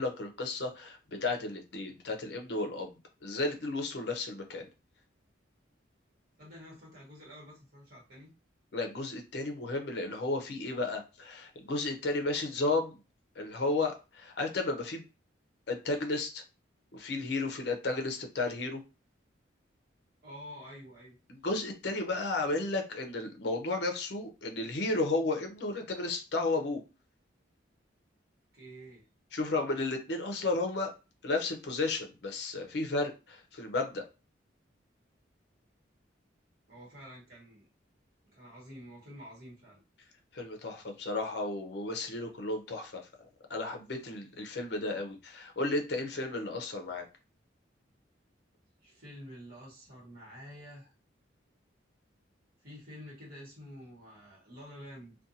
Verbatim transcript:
لك القصة بتاعت الاتنين، بتاعت الابن والأب، ازاي الاتنين وصلوا لنفس المكان. تصدق ان انا اتفرجت على الجزء الاول بس ما اتفرجتش على التاني؟ لا الجزء التاني مهم، لأن هو فيه ايه بقى؟ الجزء التاني ماشي نظام اللي هو عارف لما يبقى فيه انتاجونست وفي الهيرو في الانتاجونست بتاع الهيرو. اه ايوه ايوه الجزء التاني بقى عامل لك ان الموضوع نفسه ان الهيرو هو ابنه والانتاجونست بتاعه هو ابوه. اوكي شوف رغم ان الاتنين اصلا هما في نفس البوزيشن بس في فرق في المبدأ. هو فعلا كان كان عظيم، هو فيلم عظيم فعلا. فيلم تحفة بصراحة وممثلينه كلهم تحفة، فأنا حبيت ال- الفيلم ده قوي. قول لي انت ايه الفيلم اللي أثر معاك؟ الفيلم اللي أثر معايا في فيلم كده اسمه لا لا لاند.